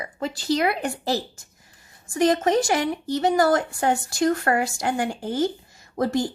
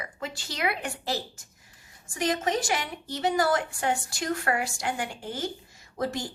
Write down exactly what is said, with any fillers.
which here is eight. So the equation, even though it says two first and then eight, would be